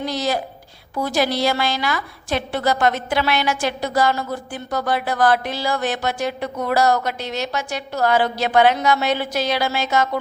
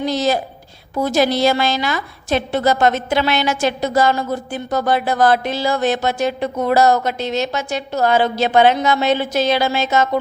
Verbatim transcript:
పూజనీయమైన చెట్టుగా పవిత్రమైన చెట్టుగాను గుర్తింపబడ్డ వాటిల్లో వేప చెట్టు కూడా ఒకటి. వేప చెట్టు ఆరోగ్యపరంగా మేలు చేయడమే కాకుండా